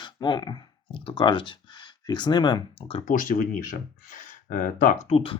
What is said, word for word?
Ну, як то кажуть, фіг з ними, Укрпошті видніше. Так, тут